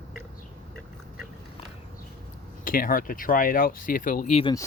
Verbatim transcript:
Can't hurt to try it out, see if it'll even